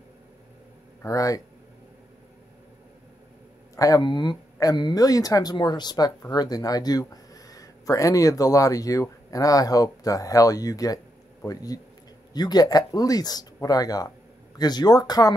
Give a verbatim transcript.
All right. I have a million times more respect for her than I do for any of the lot of you, and I hope the hell you get what you you get at least what I got, because your comment